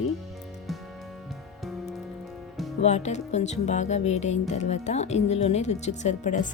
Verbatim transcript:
water కొంచెం బాగా వేడైన తర్వాత ఇందులోనే రుచికి సరిపడా